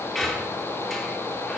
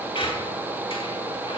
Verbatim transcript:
(no speech)